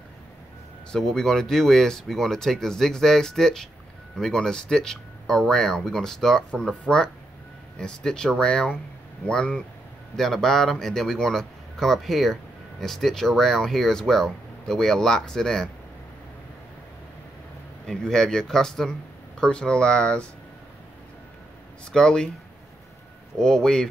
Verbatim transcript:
So what we're going to do is we're going to take the zigzag stitch and we're going to stitch around. We're going to start from the front and stitch around one down the bottom, and then we're going to come up here and stitch around here as well. The way it locks it in. And you have your custom personalized Scully or wave